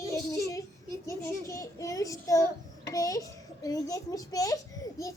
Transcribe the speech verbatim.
yetmiş üç, yetmiş iki, üç, dört, beş, yetmiş beş,